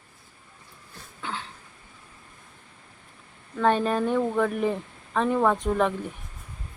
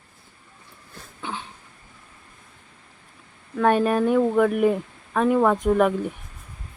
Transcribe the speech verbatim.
नयनाने उघडले आणि वाचू लागली.